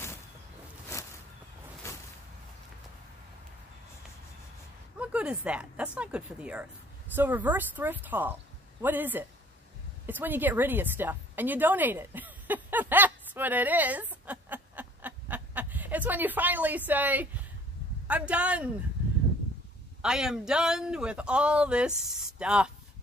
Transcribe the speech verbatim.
What good is that? That's not good for the earth. So reverse thrift haul. What is it? It's when you get rid of your stuff and you donate it. That's what it is. It's when you finally say, I'm done. I am done with all this stuff.